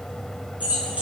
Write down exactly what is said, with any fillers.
(no speech)